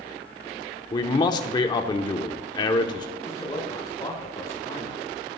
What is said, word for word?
We must be up and doing, ere it is